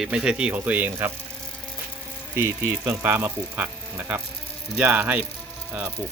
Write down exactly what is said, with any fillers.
ไม่ใช่ที่ของตัวเองนะครับที่ที่เฟื่องฟ้ามาปลูกผักนะครับหญ้าให้ปลูก